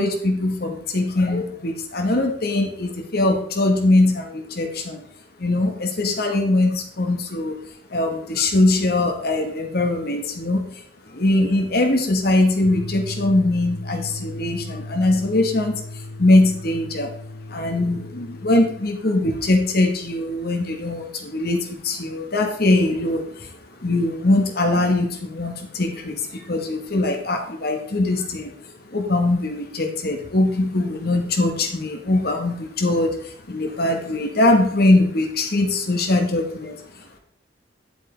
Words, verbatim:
discourage people from taking risks. Another thing is the fear of judgment and rejection, you know, especially when it comes to um, the social um, environment, you know. In, in every society, rejection means isolation, and isolation meant danger. And when people rejected you, when they don't want to relate with you, that fear alone, you won't allow you to want to take risks because you feel like, ah, if I do this thing, hope I won't be rejected, hope people will not judge me, hope I won't be judged in a bad way. That brain will treat social judgment